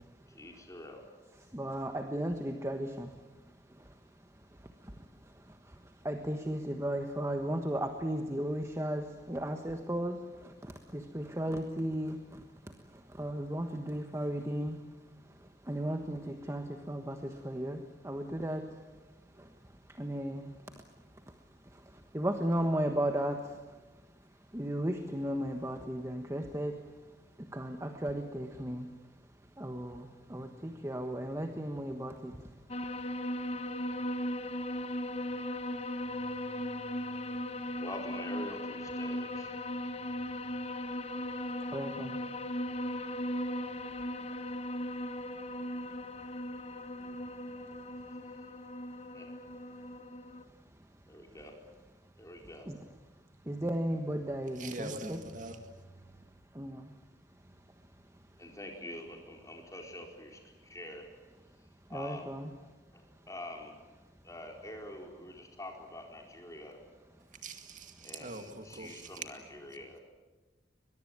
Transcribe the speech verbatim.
To each their own. But I belong to the tradition. I teach you about if uh, you want to appease the orishas, your ancestors, the spirituality, uh, you want to do Ifa reading, and you want me to chant Ifa verses for you, I will do that. I mean, if you want to know more about that, if you wish to know more about it, if you're interested, you can actually text me. I will, I will teach you, I will enlighten you more about it. Welcome, Ariel, to the stage. Welcome. There we go. There we go. Is, is there anybody that is interested? Yeah, what up, what up? And thank you, Amatosho, for your share. Welcome. Um, um, uh, Ariel, we were just talking about Nigeria. And oh, cool, cool. She's from Nigeria.